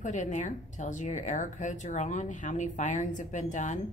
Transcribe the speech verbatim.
put in there. Tells you your error codes are on, how many firings have been done.